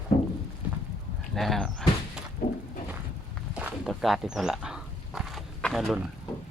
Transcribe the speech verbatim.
แล้วตะกาติดเท่าละแล้วรุ่น